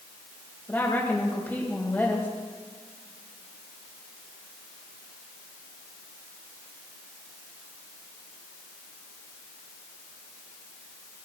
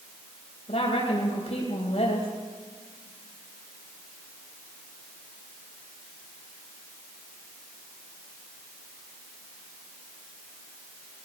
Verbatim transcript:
But I reckon Uncle Pete won't let us.